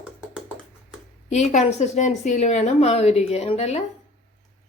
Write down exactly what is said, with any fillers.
ഈ കൺസിസ്റ്റൻസിയിൽ വേണം മാവ് ഇരിക്കാൻ. ഉണ്ടല്ലോ.